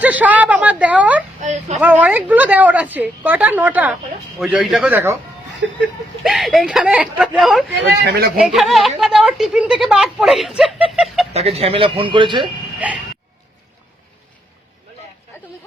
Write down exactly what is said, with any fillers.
সব আমার দেওর, আমার অনেকগুলো দেওর আছে। কটা? নটা। ওই যে ওইটাকে দেখাও। এখানে একটা দেওর, এখানে একটা দেওর টিফিন থেকে বাদ পড়ে গেছে, তাকে ঝামেলা ফোন করেছে।